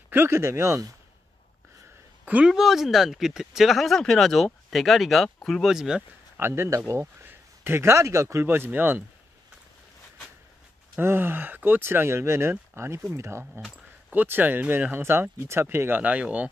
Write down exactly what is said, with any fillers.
그렇게 되면 굵어진다는, 그 제가 항상 표현하죠. 대가리가 굵어지면 안 된다고. 대가리가 굵어지면 어, 꽃이랑 열매는 안 이쁩니다. 어, 꽃이랑 열매는 항상 이 차 피해가 나요.